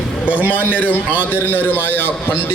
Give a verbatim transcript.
ബഹുമാന്യരും ആദരണീയരുമായ പണ്ഡിത